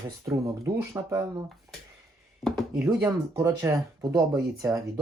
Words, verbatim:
Струнок душ, напевно. І людям, коротше, подобається відео.